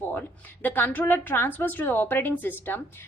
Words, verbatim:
fault, the controller transfers to the operating system